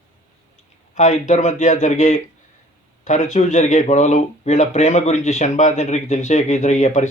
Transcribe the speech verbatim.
ఆ ఇద్దరి మధ్య జరిగే తరచూ జరిగే గొడవలు, వీళ్ళ ప్రేమ గురించి షణ్బాజ్ తండ్రికి తెలిసాక ఎదురయ్యే పరిస్థితి